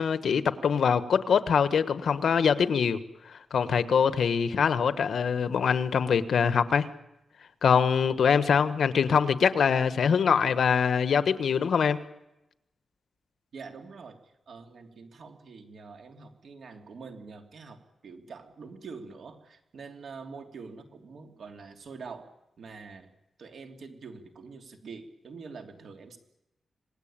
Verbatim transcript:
chỉ tập trung vào code code thôi chứ cũng không có giao tiếp nhiều. Còn thầy cô thì khá là hỗ trợ bọn anh trong việc ờ, học ấy. Còn tụi em sao? Ngành truyền thông thì chắc là sẽ hướng ngoại và giao tiếp nhiều đúng không em? Dạ đúng rồi, ờ, ngành truyền thông thì nhờ em học cái ngành của mình, nhờ cái học kiểu chọn đúng trường nữa, nên ờ, môi trường nó cũng gọi là sôi động, mà tụi em trên trường thì cũng nhiều sự kiện, giống như là bình thường em